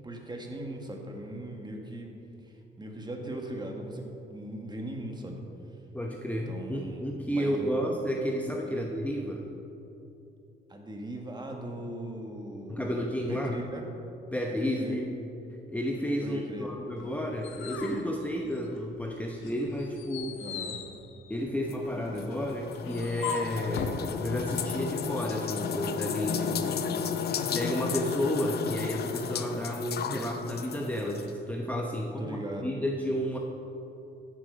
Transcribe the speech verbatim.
podcast nenhum, sabe? Pra mim, meio que, meio que já deu, tá ligado? Não consigo ver nenhum, sabe? Pode crer. Então, um, um que eu gosto é aquele, sabe aquele A Deriva? A Deriva, ah, do... O cabeludinho lá? Pat Isner. Ele fez um tópico agora, eu sempre gostei do podcast dele, mas tipo, uhum. ele fez uma parada agora que é, eu já sentia de fora, assim, da vida. Pega uma pessoa e aí essa pessoa dá um relato da vida dela, então ele fala assim, como a vida de uma